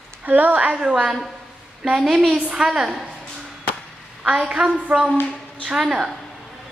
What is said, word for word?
Hello everyone, my name is Helen. I come from China.